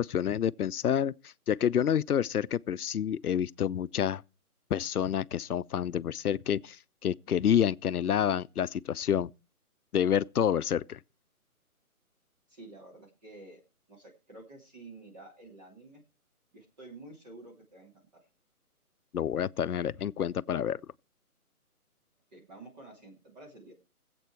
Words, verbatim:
Cuestiones de pensar, ya que yo no he visto Berserk, pero sí he visto muchas personas que son fans de Berserk, que, que querían, que anhelaban la situación de ver todo Berserk. Sí, la verdad es que, no sé, creo que si mira el anime, yo estoy muy seguro que te va a encantar. Lo voy a tener en cuenta para verlo. Ok, vamos con la siguiente, ¿te parece, Diego?